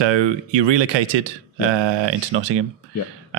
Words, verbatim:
So you relocated yeah. uh, into Nottingham. Yeah.